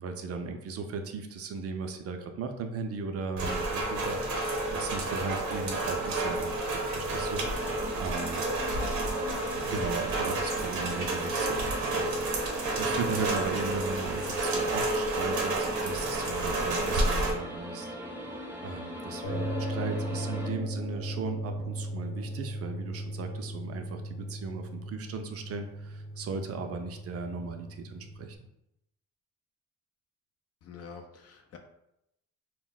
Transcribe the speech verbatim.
weil sie dann irgendwie so vertieft ist in dem, was sie da gerade macht am Handy oder am Computer, dass sie es dann halt eben auch nicht selber mitkriegt, verstehst du? Ähm, genau, also das wäre dann mir nicht so. Ich finde, wenn man eben so aufstreitet, ist es ja auch nicht besser ist. Ähm, deswegen, Streit ist in dem Sinne schon ab und zu mal wichtig, weil, wie du schon sagtest, um einfach die Beziehung auf den Prüfstand zu stellen, sollte aber nicht der Normalität entsprechen. Ja, ja.